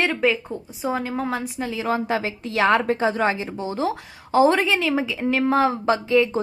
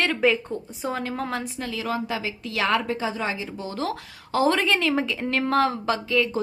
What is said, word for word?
ಇರಬೇಕು. ಸೊ ನಿಮ್ಮ ಮನಸ್ಸಿನಲ್ಲಿ ಇರುವಂತ ವ್ಯಕ್ತಿ ಯಾರು ಬೇಕಾದ್ರೂ ಆಗಿರ್ಬೋದು, ಅವ್ರಿಗೆ ನಿಮಗೆ ನಿಮ್ಮ ಬಗ್ಗೆ